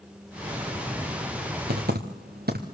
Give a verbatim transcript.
(no speech)